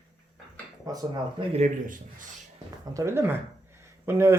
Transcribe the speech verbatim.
masanın altına girebiliyorsunuz. Anlatabildim mi? Bu ne